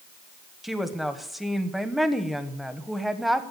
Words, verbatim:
She was now seen by many young men who had not